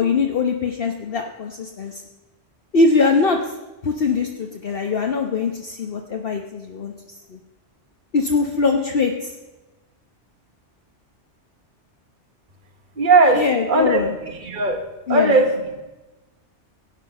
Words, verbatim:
You need only patience with that consistency. If you are not putting these two together, you are not going to see whatever it is you want to see. It will fluctuate. Yes, Yeah, go on. honestly, you're, Yeah. honestly,